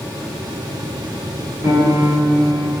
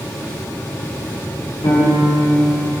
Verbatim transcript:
Mm-hmm.